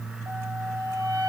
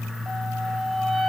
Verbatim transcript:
(no speech)